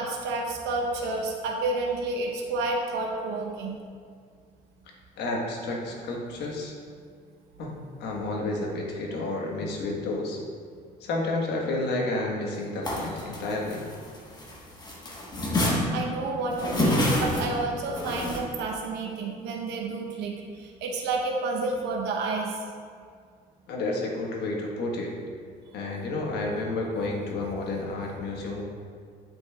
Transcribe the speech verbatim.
abstract sculptures. Apparently, it's quite thought provoking. Abstract sculptures? Oh, I'm always a bit hit or miss with those. Sometimes I feel like I'm missing the point entirely. I know what you mean, but I also find them fascinating when they do click. It's like a puzzle for the eyes. And that's a good way to put it. And you know, I remember going to a modern art museum